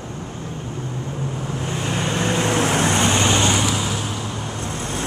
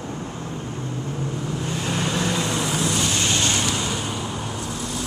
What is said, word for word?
(no speech)